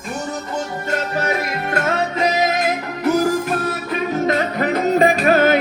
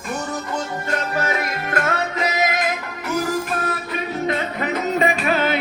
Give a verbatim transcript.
गुरुपुत्र परित्रात्रे गुरुपाखंड खंडकाय